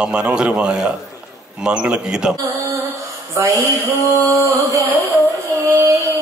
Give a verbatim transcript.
മനോഹരമായ മംഗളഗീതം.